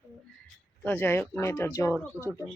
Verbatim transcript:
তো যাই হোক মেয়েটার জ্বর প্রচুর।